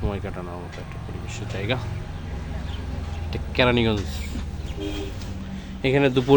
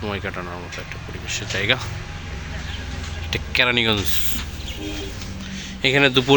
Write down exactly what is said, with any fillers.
সময় কাটানোর মতো একটা পরিবেশের জায়গা। এটা কেরানীগঞ্জ। এখানে দুপুর